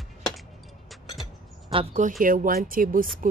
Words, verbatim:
I've got here one tablespoon